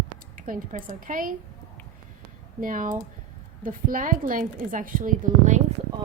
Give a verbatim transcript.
I'm going to press OK. Now the flag length is actually the length of